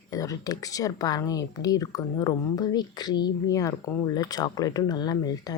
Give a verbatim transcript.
இதோட டெக்ஸ்சர் பாருங்கள் எப்படி இருக்குன்னு. ரொம்பவே க்ரீமியாக இருக்கும். உள்ள சாக்லேட்டும் நல்லா மெல்ட் ஆகி